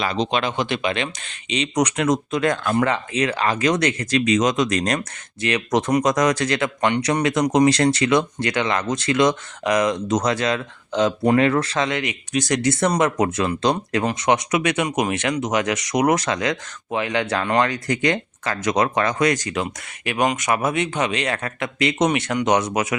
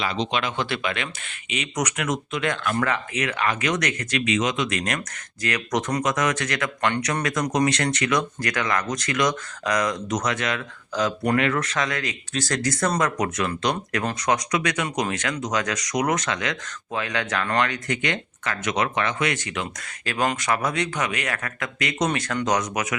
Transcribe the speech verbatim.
লাগু করা হতে পারে? এই প্রশ্নের উত্তরে আমরা এর আগেও দেখেছি বিগত দিনে যে প্রথম কথা হচ্ছে যেটা পঞ্চম বেতন কমিশন ছিল, যেটা লাগু ছিল দু হাজার পনেরো সালের একত্রিশে ডিসেম্বর পর্যন্ত, এবং ষষ্ঠ বেতন কমিশন দু হাজার ষোলো সালের পয়লা জানুয়ারি থেকে কার্যকর করা হয়েছিল। এবং স্বাভাবিকভাবে এক একটা পে কমিশন দশ বছর